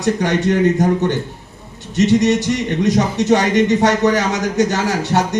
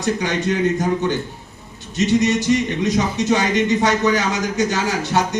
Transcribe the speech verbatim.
Criteria নির্ধারণ করে চিঠি দিয়েছি, এগুলি সবকিছু আইডেন্টিফাই করে আমাদেরকে জানান। সাত দিন